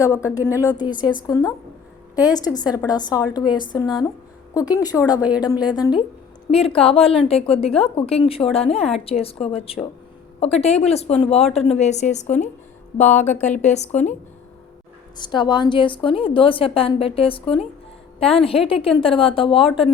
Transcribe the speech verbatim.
ఒక గిన్నెలో తీసేసుకుందాం. టేస్ట్కి సరిపడా సాల్ట్ వేస్తున్నాను. కుకింగ్ సోడా వేయడం లేదండి, మీరు కావాలంటే కొద్దిగా కుకింగ్ సోడాని యాడ్ చేసుకోవచ్చు. ఒక టేబుల్ స్పూన్ వాటర్ను వేసేసుకొని బాగా కలిపేసుకొని స్టవ్ ఆన్ చేసుకొని దోశ ప్యాన్ పెట్టేసుకొని ప్యాన్ హీట్ ఎక్కిన తర్వాత వాటర్ని